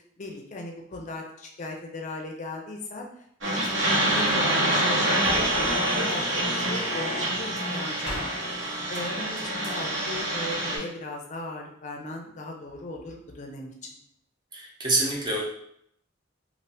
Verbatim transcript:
belli ki hani bu konuda artık şikayet eder hale geldiysen biraz daha ağırlık vermen daha doğru olur bu dönem için. Kesinlikle.